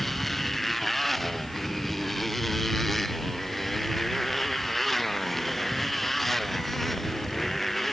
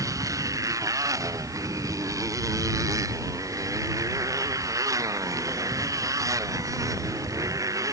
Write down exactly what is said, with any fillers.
(no speech)